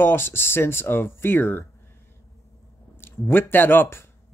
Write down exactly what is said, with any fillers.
false sense of fear, whip that up